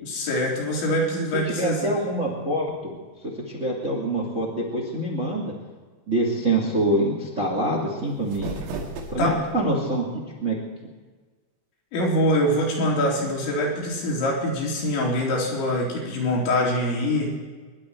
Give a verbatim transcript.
Certo, você vai, Se você vai tiver até precisar. alguma foto, se você tiver até alguma foto, depois você me manda desse sensor instalado, assim, para mim, para mim ter Tá, uma noção de como é que. eu vou, eu vou te mandar assim. Você vai precisar pedir sim alguém da sua equipe de montagem aí